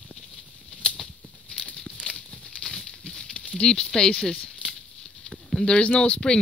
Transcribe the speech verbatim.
deep spaces, and there is no spring.